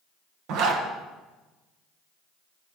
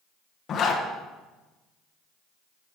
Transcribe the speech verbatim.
(no speech)